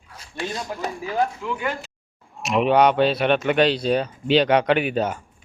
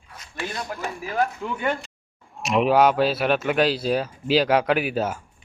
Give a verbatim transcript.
આ ભાઈ શરત લગાવી છે, બે ઘા કરી દીધા.